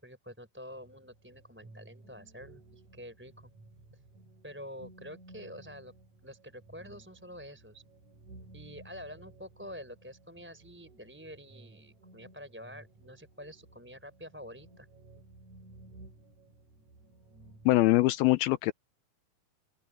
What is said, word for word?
porque pues no todo el mundo tiene como el talento de hacerlo y que quede rico. Pero creo que, o sea, lo- los que recuerdo son solo esos. Y Ale, hablando un poco de lo que es comida así, delivery, comida para llevar, no sé cuál es tu comida rápida favorita. Bueno, a mí me gusta mucho lo que